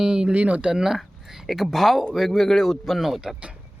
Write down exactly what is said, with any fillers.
लीन होताना एक भाव वेगवेगळे उत्पन्न होतात.